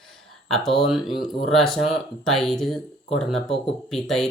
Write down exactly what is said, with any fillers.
അപ്പോൾ ഒരു പ്രാവശ്യം തൈര് കൊടുന്നപ്പോൾ കുപ്പി തൈര്